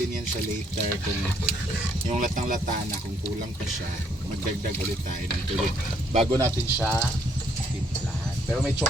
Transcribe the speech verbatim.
Yan siya later kung yung latang-lata na kung kulang pa siya, magdagdag ulit tayo ng tubig bago natin siya timplahan. Pero may chocolate